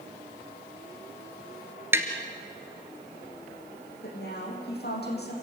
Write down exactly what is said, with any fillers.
But now he found himself